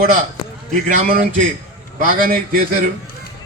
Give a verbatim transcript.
కూడా ఈ గ్రామం నుంచి బాగానే చేశారు.